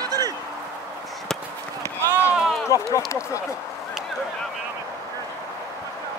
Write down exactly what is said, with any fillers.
Drop, drop, drop, drop, drop.